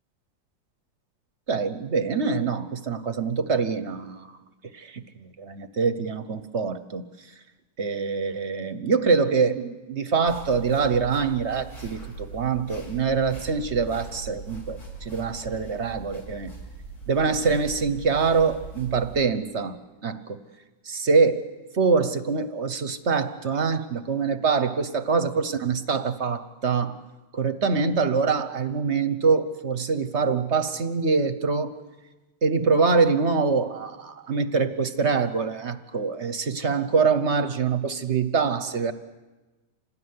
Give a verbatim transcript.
Okay, bene, no, questa è una cosa molto carina che che le ragnatele ti diano conforto. Ehm, io credo che di fatto, al di là di ragni, rettili, tutto quanto, nelle relazioni ci deve essere comunque ci devono essere delle regole che devono essere messe in chiaro in partenza. Ecco, se forse, come ho il sospetto, eh, da come ne parli, questa cosa forse non è stata fatta correttamente, allora è il momento forse di fare un passo indietro e di provare di nuovo a, a mettere queste regole. Ecco, e se c'è ancora un margine, una possibilità, se